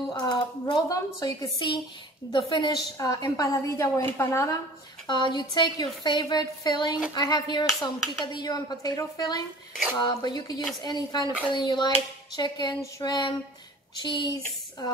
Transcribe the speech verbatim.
uh, roll them so you can see the finished uh, empanadilla or empanada. Uh, you take your favorite filling. I have here some picadillo and potato filling, uh, but you could use any kind of filling you like: chicken, shrimp, cheese. Uh,